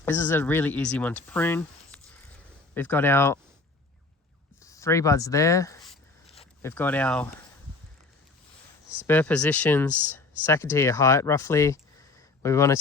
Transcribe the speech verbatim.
This is a really easy one to prune. We've got our three buds there. We've got our spur positions, Sacatia height roughly. We want to